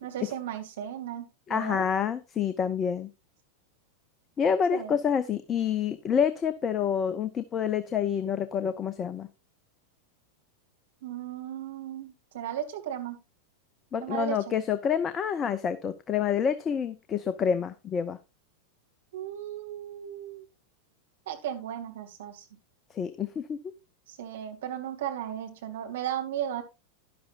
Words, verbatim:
No sé si Es- maicena, Ajá, sí, también. Lleva varias sí. cosas así. Y leche, pero un tipo de leche ahí, no recuerdo cómo se llama. Mm, ¿será leche o crema? Bueno, Crema de no, no, leche. queso crema. Ajá, exacto. Crema de leche y queso crema lleva. Mm, es que es buena la salsa. Sí. Sí, pero nunca la he hecho, ¿no? Me da miedo